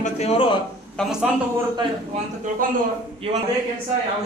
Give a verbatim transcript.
ಅವರು ತಮ್ಮ ಸ್ವಂತ ಊರು ಅಂತ ತಿಳ್ಕೊಂಡು ಈ ಒಂದೇ ಕೆಲಸ ಯಾವ